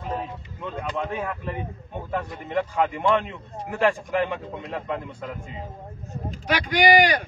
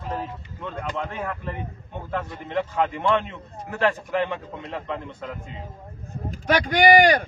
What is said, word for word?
نور د آبادۍ حق لري. موږ تاسو د ملت خادمان یو، نه داسې خدای مکه په ملت باندې مسلط شوي. تکبیر.